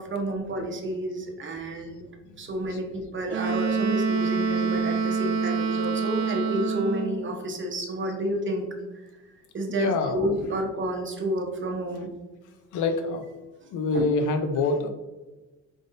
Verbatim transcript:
from home policies, and so many people are also misusing it, but at the same time it is also helping so many offices. So what do you think? Is there Yeah, pros or cons to work from home? like uh, we had both